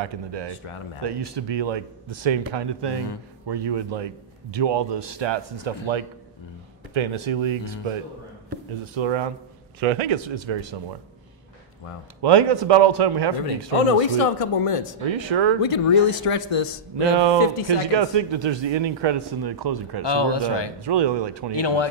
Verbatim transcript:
back in the day. Stratomatic. That used to be like the same kind of thing, mm-hmm. where you would like do all the stats and stuff like mm-hmm. fantasy leagues, mm-hmm. but is it still around? So I think it's it's very similar. Wow. Well, I think that's about all the time we have for Geek Storm. Oh no, we still have a couple more minutes. Are you sure? We can really stretch this. We no, because you got to think that there's the ending credits and the closing credits. Oh, so that's done. Right. It's really only like twenty. You know what?